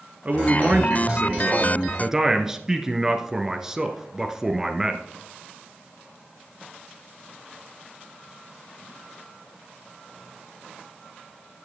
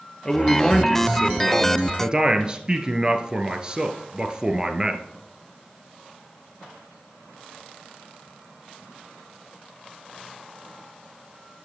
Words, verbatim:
I will remind you, said Will, that I am speaking not for myself, but for my men.